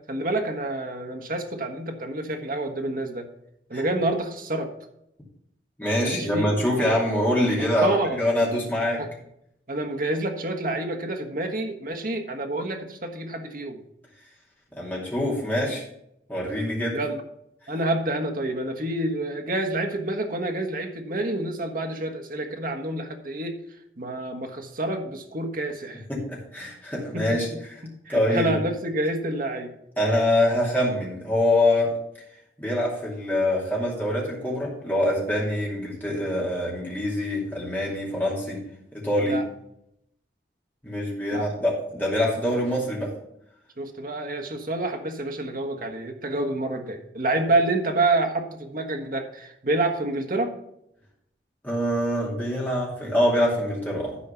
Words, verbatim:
خلي بالك، انا انا مش هسكت على اللي انت بتعمله فيها في القهوه قدام الناس ده. انا جاي النهارده اخسرك. ماشي، ماليش لما فيه. نشوف يا عم قول لي كده على حاجه اه. وانا هدوس معاك. انا مجهز لك شويه لعيبه كده في دماغي، ماشي؟ انا بقول لك انت مش هتعرف تجيب حد فيهم. اما نشوف ماشي، وريني كده. يلا. انا هبدا انا. طيب انا في جاهز لعيب في دماغك، وانا جاهز لعيب في دماغي، ونسال بعد شويه اسئله كده عنهم لحد ايه ما ما اخسرك بسكور كاسح. ماشي انا عن طيب. نفسي جهزت اللعيب. انا هخمن. هو بيلعب في الخمس دوريات الكبرى اللي هو اسباني، إنجلت... آه، انجليزي، الماني، فرنسي، ايطالي. لا. مش بيلعب لا. بقى، ده بيلعب في الدوري المصري بقى. شفت بقى؟ هي شو السؤال واحد بس يا باشا اللي جاوبك عليه، انت جاوب المره الجايه. اللعيب بقى اللي انت بقى حاطه في دماغك ده بيلعب في انجلترا. آه بيلعب في اه بيلعب في انجلترا اه